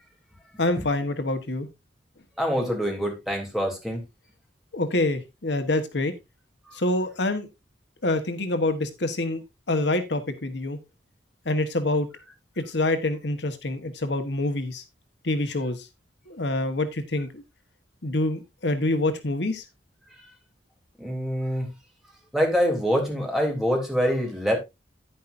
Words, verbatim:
I'm fine. What about you? I'm also doing good. Thanks for asking. Okay, yeah, that's great. So I'm uh, thinking about discussing a right topic with you, and it's about it's right and interesting. It's about movies, T V shows. Uh, what you think? Do uh, do you watch movies? Mm, like I watch, I watch very less,